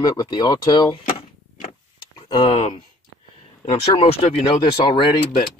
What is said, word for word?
with the Autel. Um, and I'm sure most of you know this already, but